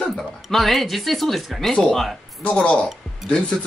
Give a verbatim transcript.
ったんだから。まあね、実際そうですからね。そう。はい、だから伝説